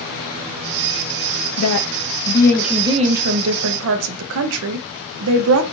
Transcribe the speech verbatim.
that being convened from different parts of the country, they brought